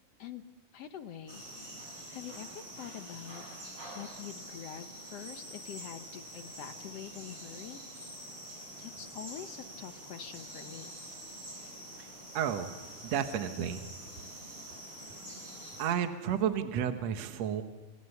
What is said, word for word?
And by the way, have you ever thought about what you'd grab first if you had to evacuate in a hurry? That's always a tough question for me. Oh, definitely. I'd probably grab my phone